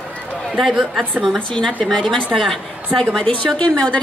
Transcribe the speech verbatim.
だいぶ暑さもマシになってまいりましたが、最後まで一生懸命踊り